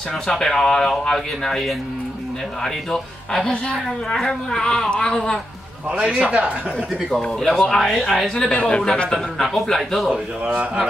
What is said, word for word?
Se nos ha pegado alguien ahí en el garito. ¡Hola, Evita! El típico. Y luego a él, a él se le pegó una cantando en una copla y todo. Yo ahora, ahora